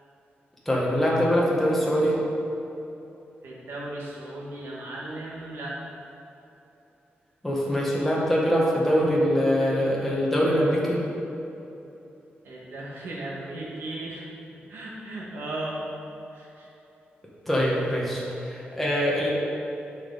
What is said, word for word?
طيب اللاعب ده بيلعب في الدوري السعودي؟ في الدوري السعودي يا معلم، لا. اوف ماشي، اللاعب ده بيلعب في الدوري ال- الدوري الامريكي؟ الدوري الامريكي. اه. طيب ماشي. آه